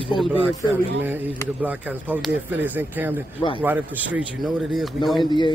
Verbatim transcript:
Easy to block, Camden, man. Easy to block out. It's supposed to be in Philly. It's in Camden. Right. Right up the street. You know what it is. We no N D A.